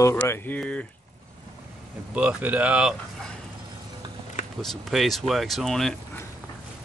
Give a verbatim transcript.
Right here and buff it out, put some paste wax on it.